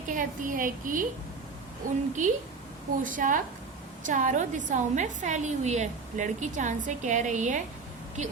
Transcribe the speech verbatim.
कहती है कि उनकी पोशाक चारों दिशाओं में फैली हुई है। लड़की चांद से कह रही है कि